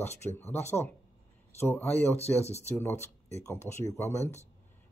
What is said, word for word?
stream, and that's all. So I E L T S is still not a compulsory requirement.